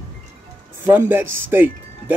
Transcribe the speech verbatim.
from that state,